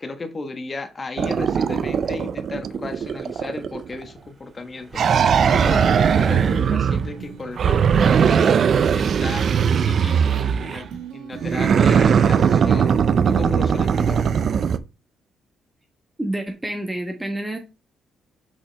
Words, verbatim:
creo que podría ahí recientemente intentar racionalizar el porqué de su comportamiento. Siente que por el en la terapia, depende, depende de